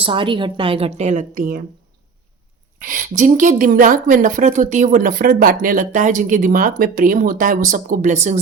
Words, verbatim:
सारी घटनाएं घटने लगती हैं। जिनके दिमाग में नफरत होती है वो नफरत बांटने लगता है, जिनके दिमाग में प्रेम होता है वो सबको ब्लेसिंग्स